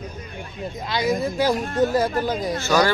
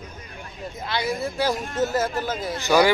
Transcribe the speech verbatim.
আগে যেতে হুদ্দুলে হাতে লাগে।